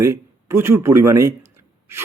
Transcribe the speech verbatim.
প্রচুর পরিমাণে